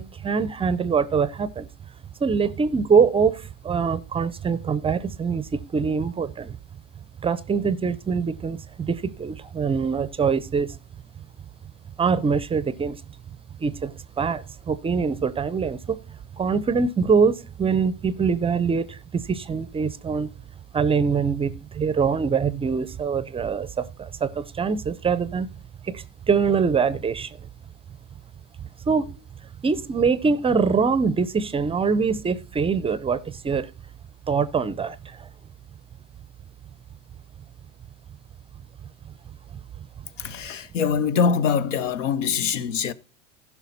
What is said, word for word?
can handle whatever happens. So letting go of uh, constant comparison is equally important. Trusting the judgment becomes difficult when uh, choices are measured against each other's facts, opinions, or timelines. So confidence grows when people evaluate decision based on alignment with their own values or uh, circ- circumstances rather than external validation. So, is making a wrong decision always a failure? What is your thought on that? Yeah, when we talk about uh, wrong decisions, yeah,